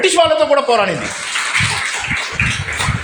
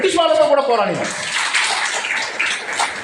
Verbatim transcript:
British వాళ్ళతో కూడా పోరాడింది.